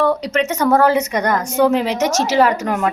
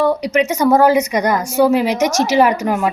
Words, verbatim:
ఇప్పుడైతే summer holidays కదా, so మేమైతే చిట్టీలు ఆడుతున్నాం అన్నమాట.